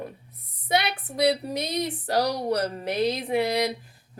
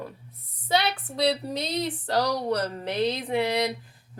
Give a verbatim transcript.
Sex with me, so amazing.